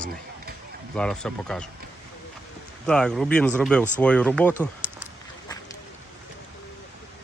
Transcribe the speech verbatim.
Зараз все покажу. Так, Рубін зробив свою роботу.